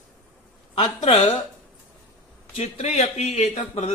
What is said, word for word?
अत्र चित्रे अपि एतत् प्रदर्शितम्